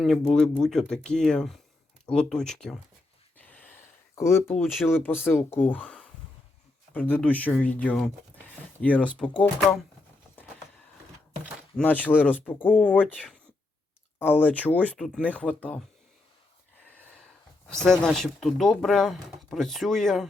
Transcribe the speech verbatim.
Були будь отакі лоточки. Коли отримали посилку в предыдущому відео, є розпаковка. Почали розпаковувати, але чогось тут не вистачає. Все начебто добре, працює,